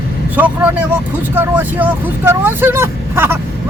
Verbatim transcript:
છોકરોને એવો ખુશ કરવો છે, એવો ખુશ કરવો છે ને